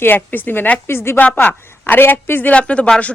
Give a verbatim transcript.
কে এক পিস নেবেন? এক পিস দিবা আপা? আরে এক পিস দিলে আপনি তো বারোশো